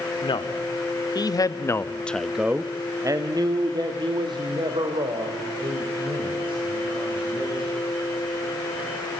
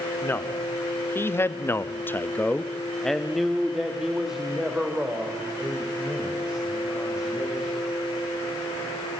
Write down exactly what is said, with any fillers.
No, he had known Tycho and knew that he was never wrong.